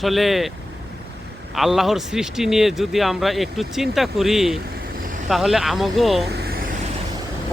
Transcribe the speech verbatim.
আসলে আল্লাহর সৃষ্টি নিয়ে যদি আমরা একটু চিন্তা করি তাহলে আমাগো